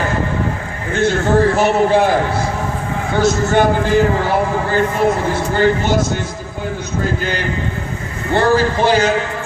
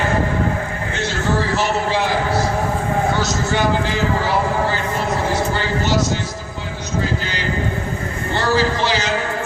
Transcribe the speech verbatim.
These are very humble guys. First we got today, we're all grateful for these great blessings to play this great game. Where we play it,